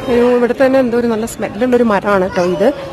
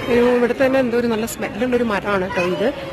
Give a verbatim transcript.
ഇവിടെ തന്നെ എന്തോ ഒരു നല്ല സ്മെല്ലുള്ളൊരു മരമാണ് കേട്ടോ ഇത്.